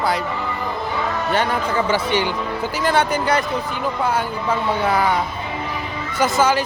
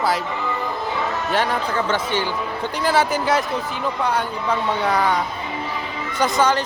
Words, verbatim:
five. Yan ang taga Brazil. So tingnan natin guys kung sino pa ang ibang mga sasali